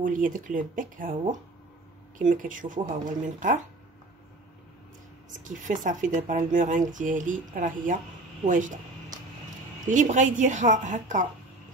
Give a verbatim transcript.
ولي داك لو بيك ها هو كما كتشوفوا، ها هو المنقار كيفاه. صافي دابا الميرانغ ديالي راه هي واجده. اللي بغى يديرها هكا